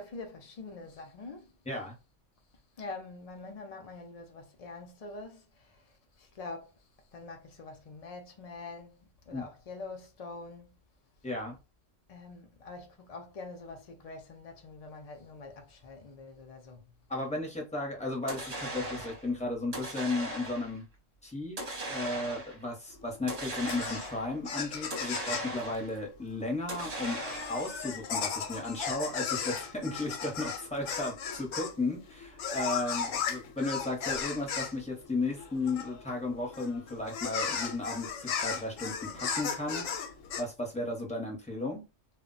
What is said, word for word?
Viele verschiedene Sachen. Ja. Ähm, weil manchmal mag man ja lieber sowas Ernsteres. Ich glaube, dann mag ich sowas wie Mad Men oder hm. auch Yellowstone. Ja. Ähm, aber ich gucke auch gerne sowas wie Grey's Anatomy, wenn man halt nur mal abschalten will oder so. Aber wenn ich jetzt sage, also weil es ist tatsächlich so, ich bin gerade so ein bisschen in so einem Tief, äh, was, was Netflix und Amazon Prime angeht. Also ich brauche mittlerweile länger, um auszusuchen, was ich mir anschaue, als ich letztendlich dann noch Zeit habe zu gucken. Ähm, wenn du jetzt sagst, ja, irgendwas, was mich jetzt die nächsten Tage und Wochen vielleicht mal jeden Abend zu zwei, drei Stunden packen kann, was, was wäre da so deine Empfehlung?